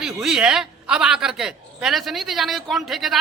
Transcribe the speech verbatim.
हुई है अब आकर के, पहले से नहीं थी जाने कौन ठेकेदार